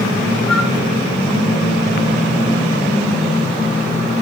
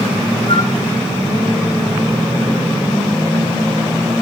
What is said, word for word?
(no speech)